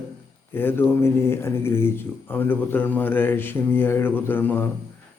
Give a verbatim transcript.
ഏദോമിനെ അനുഗ്രഹിച്ചു. അവൻ്റെ പുത്രന്മാരായ ഷിമിയായുടെ പുത്രന്മാർ